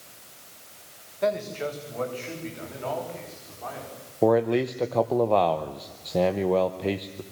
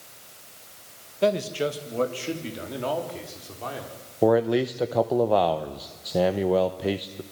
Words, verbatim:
That is just what should be done in all cases of violence. For at least a couple of hours, Samuel paced the